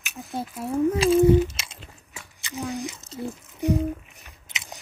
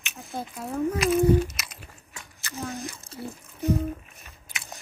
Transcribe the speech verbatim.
Oke, kalau mau yang itu